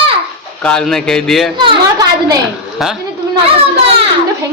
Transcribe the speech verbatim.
কাজ নাই খেয়ে দিয়ে কাজ নেই। হ্যাঁ